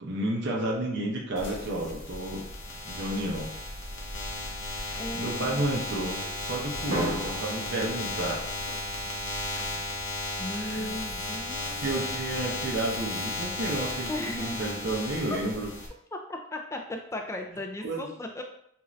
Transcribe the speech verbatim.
Não tinha usado ninguém de casa aqui, ó. Eu tô reunião. Meu pai não entrou. Só que fui. Eu só não quero entrar. Que eu tinha tirado o vídeo. Eu tirei uma fita, eu nem lembro. Eu tô acreditando nisso, não.